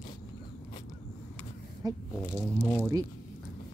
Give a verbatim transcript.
はい、大盛り。